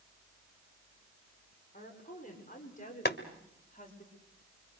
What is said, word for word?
Our opponent undoubtedly has been